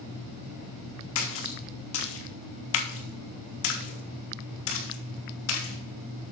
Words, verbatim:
(no speech)